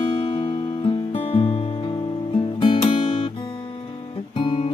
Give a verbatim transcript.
(no speech)